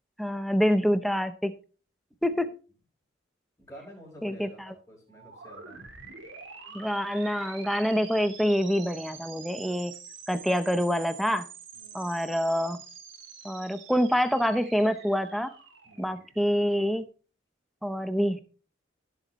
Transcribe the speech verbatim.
हाँ, दिल टूटा आशिक। गाना कौन सा ये बढ़िया लगा किताब। आपको इसमें सबसे ज्यादा? गाना गाना देखो, एक तो ये भी बढ़िया था मुझे, ये कतिया करू वाला था। हम्म। और अ, और कुन फाया तो काफी फेमस हुआ था। हम्म। बाकी और भी